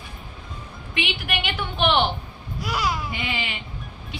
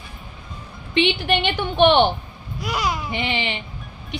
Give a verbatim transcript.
पीट देंगे तुमको। हैं